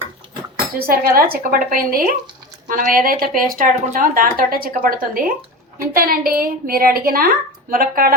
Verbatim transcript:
చూసారు కదా చిక్కబడిపోయింది. మనం ఏదైతే పేస్ట్ ఆడుకుంటామో దాంతో చిక్కబడుతుంది. ఇంతేనండి, మీరు అడిగిన ములక్కాడ